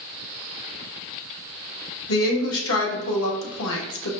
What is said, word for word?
The English tried to pull up the planks, but